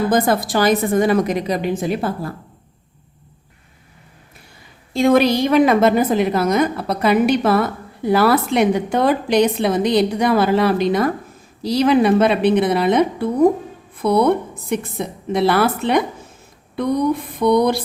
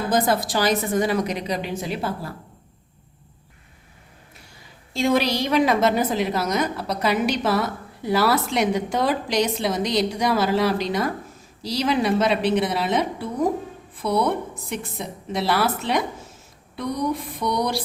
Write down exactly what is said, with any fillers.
Numbers of choices வந்து நமக்கு இருக்குது அப்படின்னு சொல்லி பார்க்கலாம். இது ஒரு ஈவன் நம்பர்னு சொல்லியிருக்காங்க. அப்போ கண்டிப்பாக லாஸ்ட்டில் இந்த தேர்ட் பிளேஸில் வந்து எது தான் வரலாம் அப்படின்னா ஈவன் நம்பர் அப்படிங்கிறதுனால டூ ஃபோர் சிக்ஸ் இந்த லாஸ்ட்டில் டூ ஃபோர்